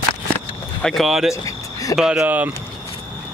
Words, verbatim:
I caught it, but um,